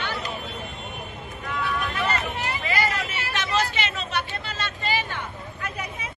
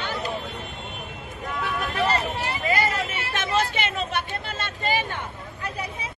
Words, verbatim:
Pero necesitamos que nos bajemos la tela.